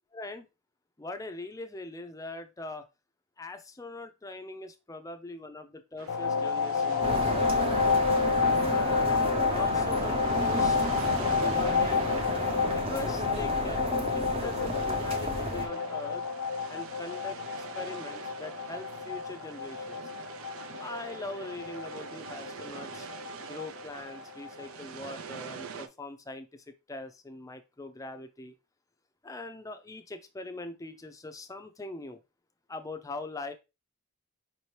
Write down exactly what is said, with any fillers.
And what I really feel is that uh, astronaut training is probably one of the toughest journeys in human history. So many risks involved because they can represent humanity on Earth and conduct experiments that help future generations. I love reading about the astronauts grow plants, recycle water, and perform scientific tests in microgravity. And uh, each experiment teaches us something new about how life